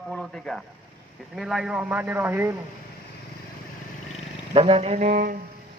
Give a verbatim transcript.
puluh tiga. Bismillahirrahmanirrahim. Dengan ini